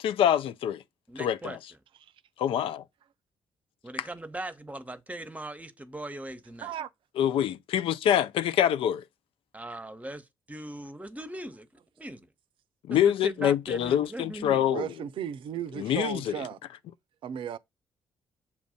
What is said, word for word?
two thousand three. Correct answer. Oh, my. When it comes to basketball, if I tell you tomorrow Easter, boil your eggs tonight. Oh, wait. People's Champ. Pick a category. Uh, let's do let's do music. Music. Music, make you lose control. Rest in peace, music. Music. I mean, uh,